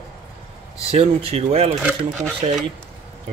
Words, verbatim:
Se eu não tiro ela, a gente não consegue